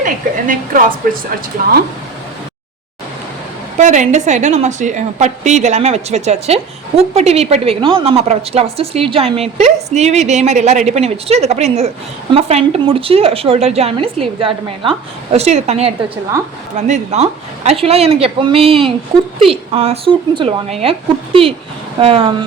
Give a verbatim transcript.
Neck neck cross பிடிச்சி அடிச்சுக்கலாம். இப்போ ரெண்டு சைடும் நம்ம பட்டி இதெல்லாமே வச்சு வச்சாச்சு. ஊக்பட்டி வீப்பட்டி வைக்கணும், நம்ம அப்புறம் வச்சுக்கலாம். ஃபஸ்ட்டு ஸ்லீவ் ஜாயின் பண்ணிட்டு ஸ்லீவ் இதே மாதிரி எல்லாம் ரெடி பண்ணி வச்சுட்டு அதுக்கப்புறம் இந்த நம்ம ஃப்ரண்ட் முடிச்சு ஷோல்டர் ஜாயின் பண்ணி ஸ்லீவ் ஜாயின் பண்ணிடலாம். ஃபஸ்ட்டு இதை தனியாக எடுத்து வச்சிடலாம். வந்து இதுதான் ஆக்சுவலாக எனக்கு எப்போவுமே குர்த்தி சூட்னு சொல்லுவாங்க, இங்கே குர்த்தி